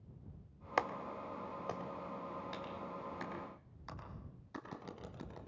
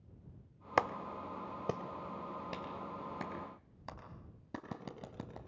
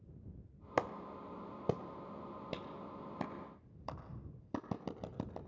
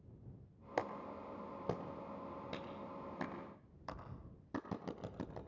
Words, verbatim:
(no speech)